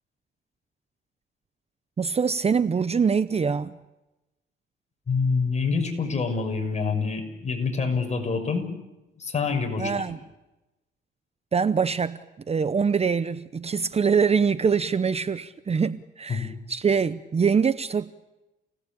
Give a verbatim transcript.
Mustafa senin burcun neydi ya? Hmm, Yengeç burcu olmalıyım yani. yirmi Temmuz'da doğdum. Sen hangi burcusun? Ha, ben Başak. e, on bir Eylül. İkiz Kulelerin yıkılışı meşhur. Şey, yengeç to-